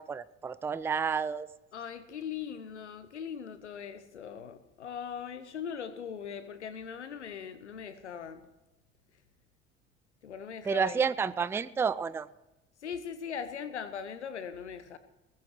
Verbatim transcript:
por, por todos lados. Ay, qué lindo, qué lindo todo eso. Ay, yo no lo tuve porque a mi mamá no me, no me dejaba. Tipo, no me dejaba ¿Pero ir. hacían campamento o no? Sí, sí, sí, hacían campamento, pero no me dejaba.